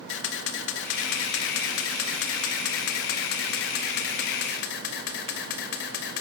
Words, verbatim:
(no speech)